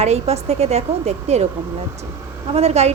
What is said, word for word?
আর এই পাশ থেকে দেখো, দেখতে এরকম লাগছে। আমাদের গাড়ি